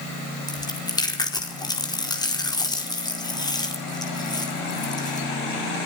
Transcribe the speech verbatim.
(no speech)